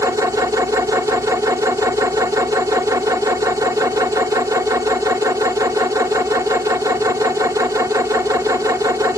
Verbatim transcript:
(no speech)